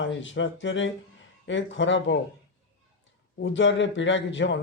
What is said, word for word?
ସ୍ୱାସ୍ଥ୍ୟରେ ଏ ଖରାପ ଉଦରରେ ପୀଡ଼ା କିଛି